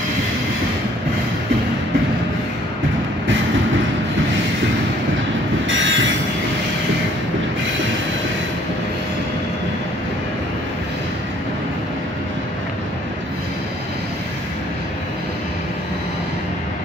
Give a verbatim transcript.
(no speech)